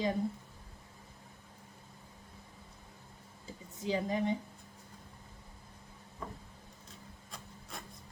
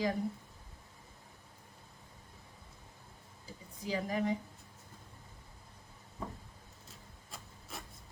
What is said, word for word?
เซียนจะเป็นเซียนได้ไหม